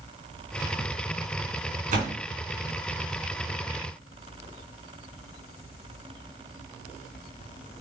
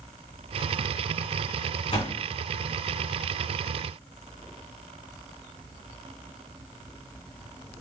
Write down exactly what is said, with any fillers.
(no speech)